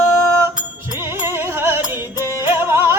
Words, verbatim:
Shri हरिदेवा